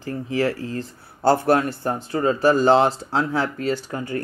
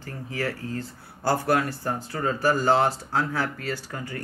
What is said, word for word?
thing here is Afghanistan stood at the last unhappiest country